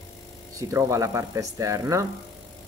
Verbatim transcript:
si trova la parte esterna,